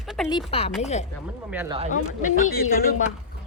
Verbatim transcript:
มันเป็นรีบปามเลยเกิดมันโมเมนต์เหรอมันมีอีกอันนึงบ่